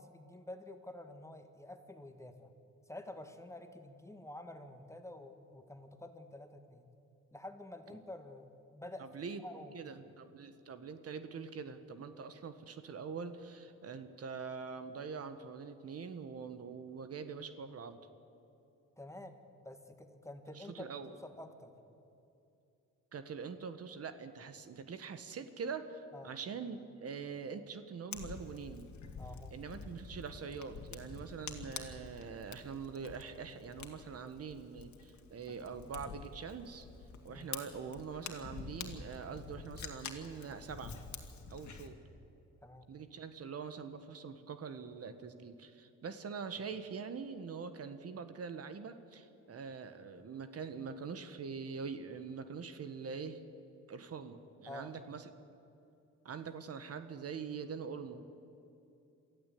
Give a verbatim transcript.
الجيم بدري وقرر ان هو يقفل ويدافع. ساعتها برشلونه ركب الجيم وعمل ريمونتادا وكان متقدم ثلاثة اتنين لحد ما الانتر بدا. طب ليه كده؟ طب طب ليه انت ليه بتقول كده؟ طب ما انت اصلا في الشوط الاول انت مضيع انفرادين اتنين وجايب يا باشا في العرض. تمام، بس كانت الانتر بتوصل اكتر. كانت الانتر بتوصل. لا انت حس... انت تلاقيك حسيت كده آه. عشان آه انت شفت ان هم جابوا جونين آه. انما انت ما شفتش الاحصائيات. يعني مثلا آه احنا مضيع إح... يعني هم مثلا عاملين آه اربعه بيج تشانس واحنا وهم مثلا عاملين قصدي آه واحنا مثلا عاملين سبعه اول شوط بيج تشانس اللي هو مثلا فرصه محققه للتسجيل. بس انا شايف يعني ان هو كان في بعض كده اللعيبه آه ما كان ما كانوش في ما كانوش في الايه الفورم. يعني عندك مثلا عندك مثلا حد زي داني اولمو